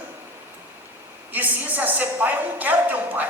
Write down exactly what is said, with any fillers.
E se isso é ser pai, eu não quero ter um pai.